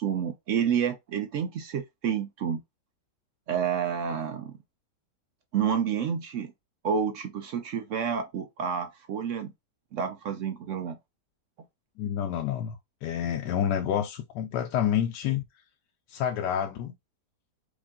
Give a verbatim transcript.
consumo, ele, é, ele tem que ser feito é, num ambiente, ou tipo, se eu tiver a folha, dá para fazer em qualquer lugar? Não, não, não, não. É, é um negócio completamente sagrado,